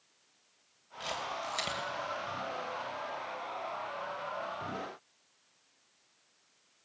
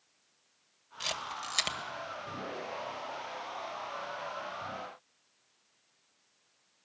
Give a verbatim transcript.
(no speech)